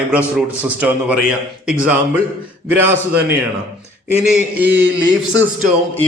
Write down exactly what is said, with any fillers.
Fibrous root system എന്ന് പറയുക. Example grass തന്നെയാണ്. ഇനി ഈ ലീഫ് സിസ്റ്റവും ഈ